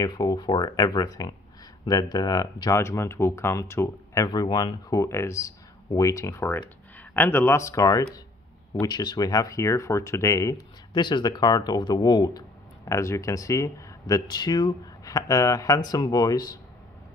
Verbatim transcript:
grateful for everything, that the judgment will come to everyone who is waiting for it. And the last card, which is we have here for today, this is the card of the world. As you can see, the two uh, handsome boys